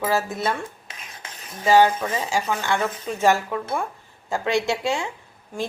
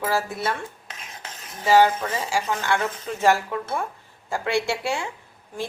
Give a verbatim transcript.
করা দিলাম, দেওয়ার পরে এখন আরও একটু জাল করব। তারপরে এটাকে